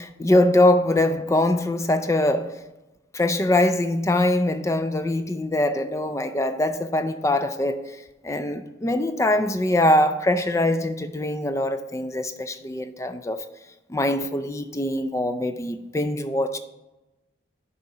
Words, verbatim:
Your dog would have gone through such a pressurizing time in terms of eating that, and oh my god, that's the funny part of it. And many times we are pressurized into doing a lot of things, especially in terms of mindful eating or maybe binge watch